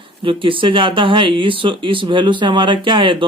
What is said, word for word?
जो किससे ज्यादा है, इस इस वैल्यू से हमारा क्या है,